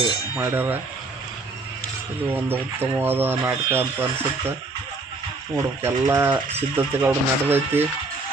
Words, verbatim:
ಮಾಡ್ಯಾರ. ಇದು ಒಂದು ಉತ್ತಮವಾದ ನಾಟಕ ಅಂತ ಅನಿಸುತ್ತೆ. ನೋಡ್ಬೇಕು, ಎಲ್ಲ ಸಿದ್ಧತೆಗಳು ನಡೆದೈತಿ.